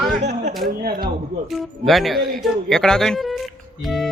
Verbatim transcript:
ગાય ને એકડા ગઈ